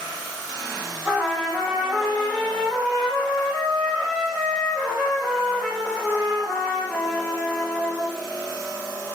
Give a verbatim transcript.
(no speech)